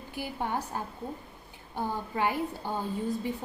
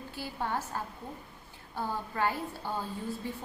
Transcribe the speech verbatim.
के पास आपको price use before